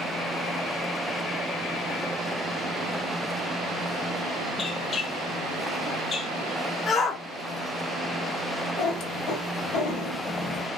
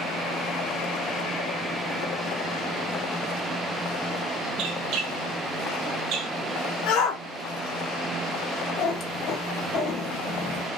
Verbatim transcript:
(no speech)